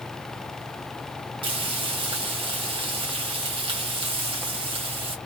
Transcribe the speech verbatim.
(no speech)